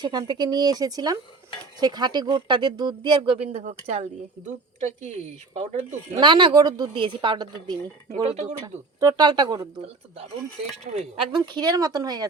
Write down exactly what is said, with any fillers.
সেখান থেকে নিয়ে এসেছিলাম, সেই খাঁটি গুড়টা দিয়ে দুধ দিয়ে আর গোবিন্দভোগ চাল দিয়ে। দুধটা কি পাউডার দুধ? না না, গরুর দুধ দিয়েছি, পাউডার দুধ দিইনি, গরুর দুধ, টোটালটা গরুর দুধ। দারুণ টেস্ট হবে, একদম ক্ষীরের মতন হয়ে গেছে।